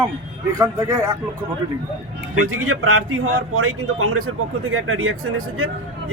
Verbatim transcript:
এখান থেকে এক লক্ষ ভোটে জিতবে। বলছি কি যে প্রার্থী হওয়ার পরেই কিন্তু কংগ্রেসের পক্ষ থেকে একটা রিয়াকশন এসেছে